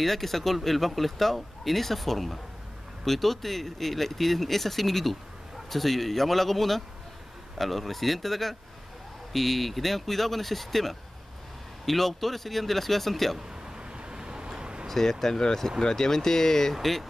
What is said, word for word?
que sacó el Banco del Estado en esa forma, porque todos te, eh, tienen esa similitud. Entonces yo llamo a la comuna, a los residentes de acá, y que tengan cuidado con ese sistema. Y los autores serían de la ciudad de Santiago. Sí, están relativamente... Eh,